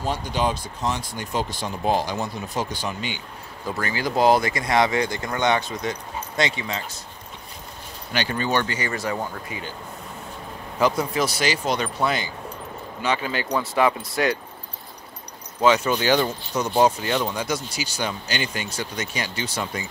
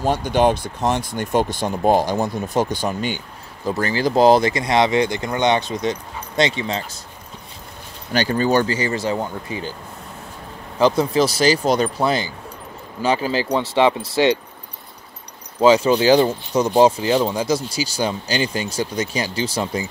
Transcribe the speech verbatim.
I want the dogs to constantly focus on the ball. I want them to focus on me. They'll bring me the ball, they can have it, they can relax with it. Thank you, Max. And I can reward behaviors I want repeated. Help them feel safe while they're playing. I'm not going to make one stop and sit while I throw the other throw the ball for the other one. That doesn't teach them anything except that they can't do something